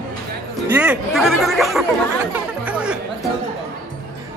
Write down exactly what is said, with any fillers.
ये देखो देखो देखो